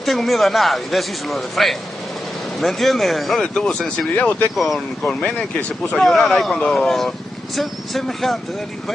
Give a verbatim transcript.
No tengo miedo a nadie, decíselo de frente. ¿Me entiende? ¿No le tuvo sensibilidad usted con, con Menem, que se puso no, a llorar ahí cuando...? Se, semejante delincuente.